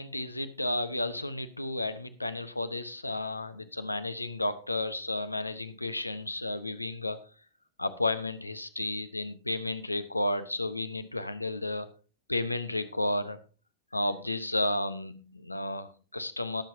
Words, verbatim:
Is it uh, we also need to admit panel for this? Uh, it's a managing doctors, uh, managing patients, uh, viewing uh, appointment history, then payment record. So we need to handle the payment record of this um, uh, customer